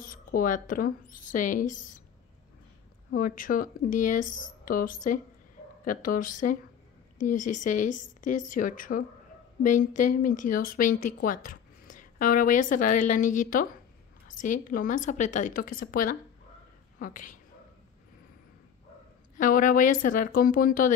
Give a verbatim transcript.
cuatro, seis, ocho, diez, doce, catorce, dieciséis, dieciocho, veinte, veintidós, veinticuatro. Ahora voy a cerrar el anillito, así, lo más apretadito que se pueda. Ok. Ahora voy a cerrar con punto de